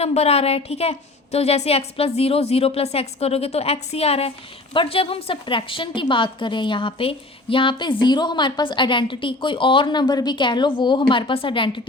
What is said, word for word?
Number आ रहा है, ठीक है। तो जैसे x plus zero, zero plus x करोगे तो x ही आ रहा है। बट जब हम सब्ट्रैक्शन की बात करें यहाँ पे यहाँ पे ज़ीरो हमारे पास आइडेंटिटी, कोई और नंबर भी कह लो वो हमारे पास आइडेंटिटी